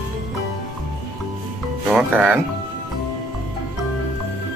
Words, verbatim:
Mau makan?